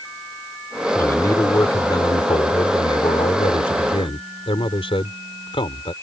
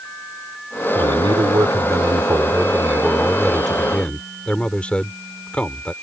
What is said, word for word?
When the needlework had been unfolded and they were all ready to begin, their mother said, "Come, that